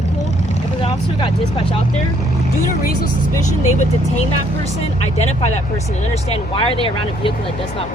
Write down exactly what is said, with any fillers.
if an officer got dispatched out there, due to reasonable suspicion, they would detain that person, identify that person, and understand why are they around a vehicle that does not